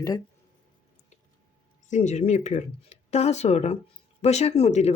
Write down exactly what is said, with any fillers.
zincirimi yapıyorum. Daha sonra başak modeli